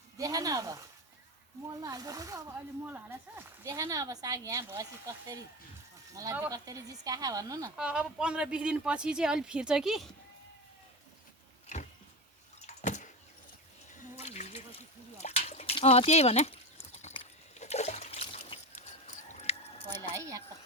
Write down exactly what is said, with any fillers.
देखा न अब मल हाल्दो रहेछ अब अहिले मल हालेछ देखा न अब साग यहाँ भएपछि कसरी मलाई त कसरी जिस्काखा भन्नु न अब पन्ध्र बीस दिन पछि चाहिँ अलि फिर्छ कि अँ त्यही भने पहिला है यहाँ